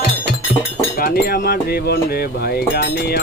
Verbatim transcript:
গানি আমার জীবন রে ভাই গানি